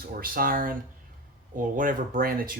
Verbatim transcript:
or Siren or whatever brand that you